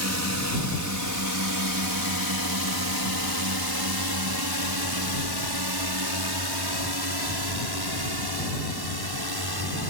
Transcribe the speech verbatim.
(no speech)